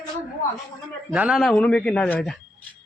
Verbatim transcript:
ના ના ના હું મેકી ના જાય